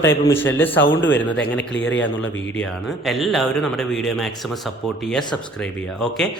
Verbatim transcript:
Type മിഷനിൽ sound വരുന്നത് എങ്ങനെ ക്ലിയർ ചെയ്യാന്നുള്ള വീഡിയോ ആണ്. എല്ലാവരും നമ്മുടെ വീഡിയോ മാക്സിമം സപ്പോർട്ട് ചെയ്യുക, സബ്സ്ക്രൈബ് ചെയ്യുക. ഓക്കെ.